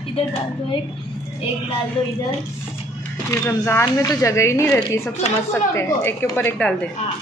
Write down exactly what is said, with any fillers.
इधर डाल दो, एक एक डाल दो इधर। रमज़ान में तो जगह ही नहीं रहती, सब समझ सकते हैं। एक के ऊपर एक डाल दे।